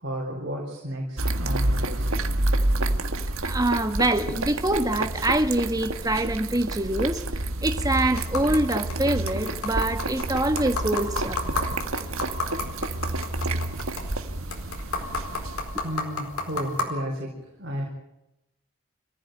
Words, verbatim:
or what's next on your list? Uh, well, before that, I reread Pride and Prejudice. It's an old uh, favorite, but it always holds up. Mm, oh, classic. I